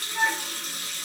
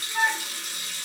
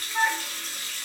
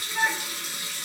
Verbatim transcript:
(no speech)